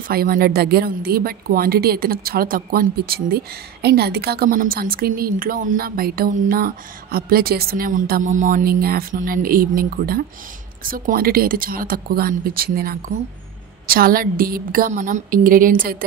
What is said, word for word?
Five hundred దగ్గర ఉంది. But quantity అయితే నాకు చాలా తక్కువ అనిపించింది. అండ్ అది కాక మనం సన్ స్క్రీన్ని ఇంట్లో ఉన్న బయట ఉన్న అప్లై చేస్తూనే ఉంటాము మార్నింగ్, ఆఫ్టర్నూన్ అండ్ ఈవినింగ్ కూడా. సో క్వాంటిటీ అయితే చాలా తక్కువగా అనిపించింది నాకు. చాలా డీప్గా మనం ఇంగ్రీడియంట్స్ అయితే